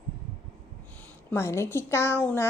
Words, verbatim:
หมายเลขที่เก้านะ